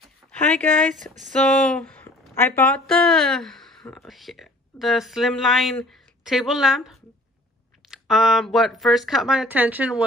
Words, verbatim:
Hi guys, so I bought the the Slimline table lamp. Um, what first caught my attention was